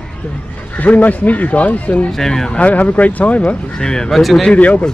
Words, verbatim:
It's really nice to meet you guys, and Same here, man. have a great time, huh? Same here, man. We'll, we'll do the elbow.